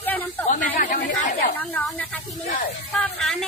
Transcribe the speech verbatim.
เที่ยวน้ำตกมาเยี่ยมนะคะเดี๋ยวน้องๆนะคะที่นี่พ่อค้าแม่